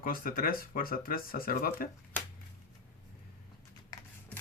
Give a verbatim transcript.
Coste tres, fuerza tres, sacerdote.